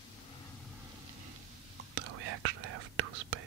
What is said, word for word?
So we actually have two spaces.